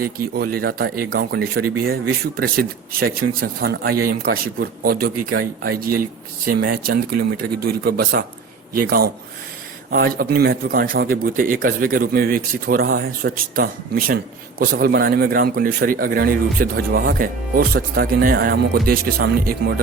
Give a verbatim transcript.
की ओर ले जाता एक गांव कंडेश्वरी भी है। विश्व प्रसिद्ध शैक्षणिक संस्थान आई आई एम काशीपुर औद्योगिक इकाई आई जी एल से महज चंद किलोमीटर की दूरी पर बसा ये गांव आज अपनी महत्वाकांक्षाओं के बूते एक कस्बे के रूप में विकसित हो रहा है। स्वच्छता मिशन को सफल बनाने में ग्राम कंडेश्वरी अग्रणी रूप से ध्वजवाहक है और स्वच्छता के नए आयामों को देश के सामने एक मॉडल